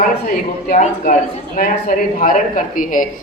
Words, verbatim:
सही को त्याग कर नया शरीर धारण करती है।